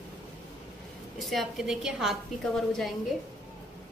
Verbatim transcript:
इससे आपके देखिए हाथ भी कवर हो जाएंगे।